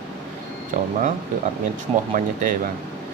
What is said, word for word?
chọn máu được ọt miền một mình như thế bạn